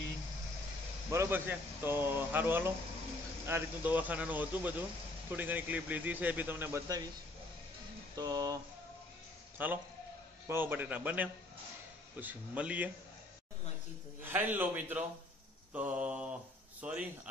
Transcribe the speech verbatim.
બરોબર છે. તો સારું હાલો, આ રીતનું દવાખાનાનું હતું બધું. થોડી ઘણી ક્લિપ લીધી છે એ બી તમને બતાવીશ. તો હાલો પાવ બટેટા બને પછી મળીએ. હેલો મિત્રો, તો સોરી